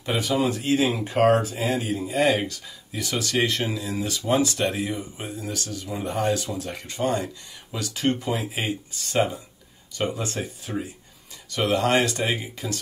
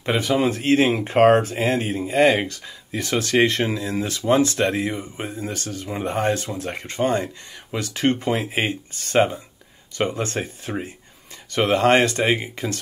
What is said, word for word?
But if someone's eating carbs and eating eggs, the association in this one study, and this is one of the highest ones I could find, was two point eight seven. So let's say three. So the highest egg consumption